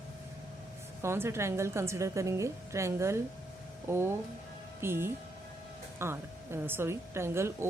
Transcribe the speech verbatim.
कौन सा triangle consider करेंगे? Triangle O P R, sorry triangle O